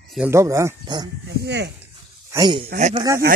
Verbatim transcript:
Jel dobro, a? Pa. Je. Ajde, ajde.